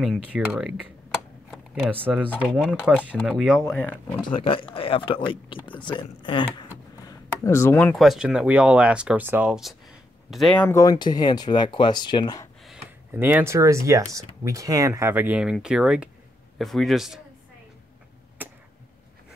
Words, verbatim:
Keurig? Yes, that is the one question that we all ask. One sec, I, I have to, like, get this in. Eh. This is the one question that we all ask ourselves. Today I'm going to answer that question. And the answer is yes, we can have a gaming Keurig if we just